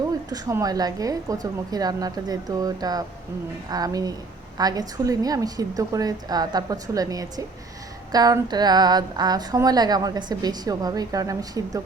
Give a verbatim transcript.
একটু সময় লাগে কচুরমুখী রান্নাটা, যেহেতু এটা আমি আগে ছুলিনি, আমি সিদ্ধ করে তারপর ছুলে নিয়েছি, কারণ সময় লাগে আমার কাছে বেশি ওভাবে, এই কারণে আমি সিদ্ধ